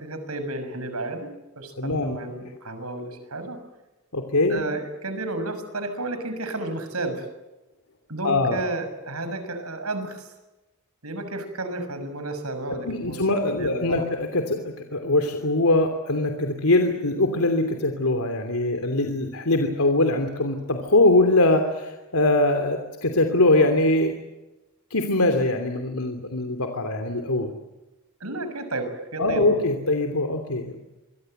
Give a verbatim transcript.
كطيب الحليب عاد باش تقلّبه تمام، مع القهوة ولا شي حاجة. أوكي، آآ كنديروه بنفس الطريقة ولكن كيخرج مختلف. دونك آه، آه، هذاك أ أدخس. ديما كيفكّرني في هذه المناسبة وهذيك أنتم المناسبة ديال أنك كت ك واش هو أنك ديك هي ال الأكلة اللي كتاكلوها، يعني ال الحليب الأول عندكم تطبخوه والّا آآ كتاكلوه يعني كيف ما جا يعني من من من البقرة يعني من الأول؟ لا كيطيب، آه كيطيب. أوكي طيبوه أوكي،